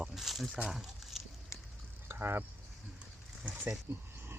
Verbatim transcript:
มันสาครับเสร็จ